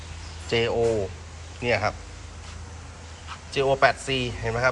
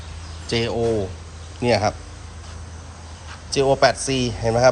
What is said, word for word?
เจ โอ เนี่ยครับ เจ โอ แปด ซี เห็นไหมครับ